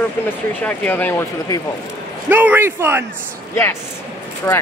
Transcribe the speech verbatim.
For Mystery Shack, do you have any words for the people? No refunds! Yes, correct.